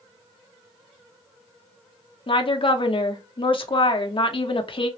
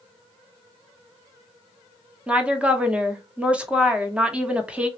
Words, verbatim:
Neither governor, nor squire, not even a pate